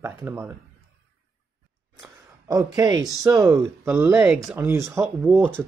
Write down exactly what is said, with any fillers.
back in a moment. Okay, so the legs, I'm going to use hot water